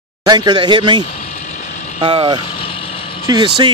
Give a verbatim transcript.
tanker that hit me. Uh, you can see